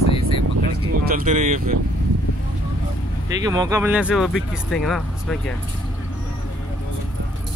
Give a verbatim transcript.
ऐसे पकड़ के वो चलते रहिए फिर। ठीक है, मौका मिलने से वो भी खींच देंगे ना, इसमें क्या है।